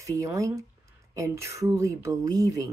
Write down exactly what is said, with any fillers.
feeling and truly believing